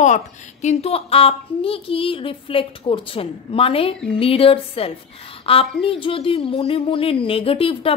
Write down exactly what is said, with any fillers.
Thought, কিন্তু আপনি কি রিফ্লেক্ট করছেন মানে মিরর সেলফ। আপনি যদি মনে মনে নেগেটিভটা